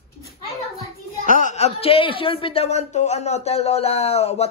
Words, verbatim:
Ah, uh, Chase, you'll be the one to ano, tell Lola what